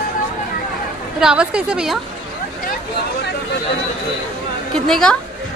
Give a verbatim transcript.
रावस कैसे भैया? कितने का?